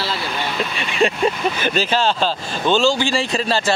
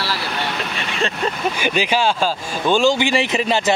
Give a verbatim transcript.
देखा वो लोग भी नहीं खरीदना चाहते।